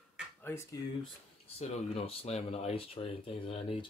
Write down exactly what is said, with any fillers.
ice cubes instead of, you know, slamming the ice tray and things of that nature.